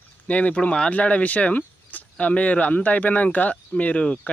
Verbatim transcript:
నేను ఇప్పుడు మాట్లాడే విషయం మీరు అంతా అయిపోయినాక మీరు